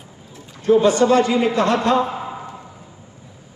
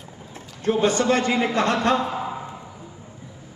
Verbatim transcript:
जो बसवा जी ने कहा था